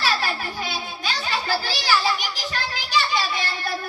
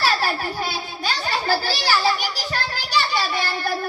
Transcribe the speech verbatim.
करती है। मैं उस रहमतुल लिल आलमीन की शान में क्या क्या बयान करूं।